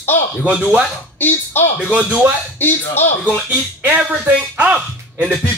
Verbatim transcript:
up. You're going to do what? Eat up. They're going to do what? Eat up. They're going to eat everything up. And the people